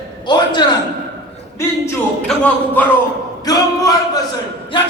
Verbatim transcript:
온전한 민주 평화국가로 변모할 것을 약속